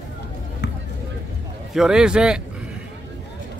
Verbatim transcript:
Fiorese